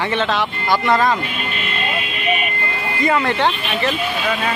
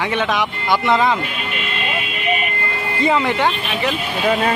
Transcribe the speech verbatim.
Uncle এটা আপনার আম? কি আম এটা আঙ্কেল?